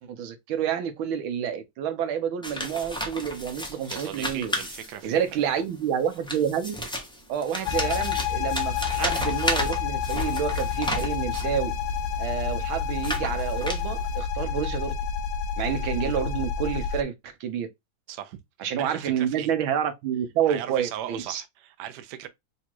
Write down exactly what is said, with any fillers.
متذكره يعني كل ال ال الأربع لعيبة دول مجموعهم فوق الأربعمية لخمسمية وصلت مليون. الفكرة في إيه؟ لذلك لعيب زي واحد زي هالاند آه واحد زي هالاند لمّا حَب إن هو يروح من الفريق اللي هو كان فيه الفريق النمساوي آآ وحَب ييجي على أوروبا، اختار بروسيا دورتموند، مع إن كان جاي له عروض من كل الفرق الكبيرة. صح. عشان هو عارف عارف إن الفكرة في النادي إيه؟ النادي هيعرف يسوّقه هيعرفوا كويس. يسوّقوا صح. عارف الفكرة